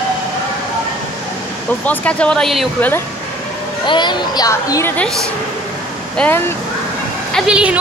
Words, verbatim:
Of wat kijken wat jullie ook willen. Um, ja, hier dus. Um, hebben jullie genoten?